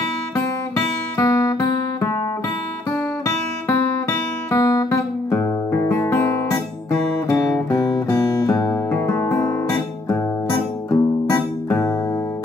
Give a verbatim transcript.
(no speech)